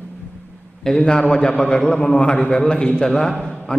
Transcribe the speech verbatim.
එදින අර වජප කරලා මොනවා හරි කරලා හිතලා